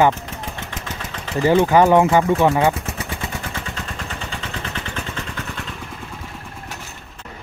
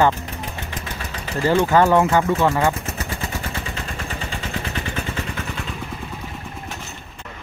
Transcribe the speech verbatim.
ขับแต่เดี๋ยวลูกค้าลองขับดูก่อนนะครับ